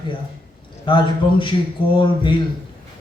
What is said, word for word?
Rajbanshi কোল বিল